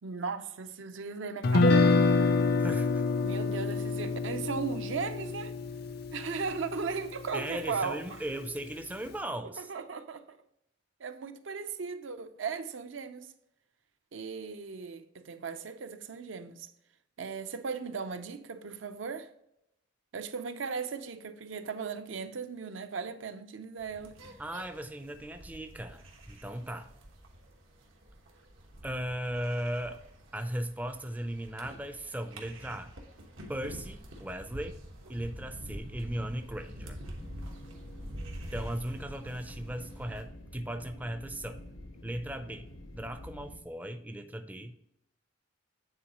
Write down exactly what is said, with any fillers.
Nossa, esses vídeos aí me Meu Deus, esses eles são gêmeos, né? Eu não lembro qual que É, é eles são, qual. irm- eu sei que eles são irmãos. É muito parecido. É, eles são gêmeos. E eu tenho quase certeza que são gêmeos. É, você pode me dar uma dica, por favor? Eu acho que eu vou encarar essa dica, porque tá valendo quinhentos mil, né? Vale a pena utilizar ela. Ai, você ainda tem a dica. Então tá. Ah, as respostas eliminadas são letra A, Percy Weasley e letra C, Hermione Granger. Então as únicas alternativas corretas que podem ser corretas são letra B, Draco Malfoy e letra D,